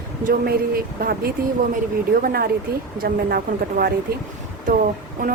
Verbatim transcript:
जो मेरी भाभी थी वो मेरी वीडियो बना रही थी जब मैं नाखून कटवा रही थी, तो उन्होंने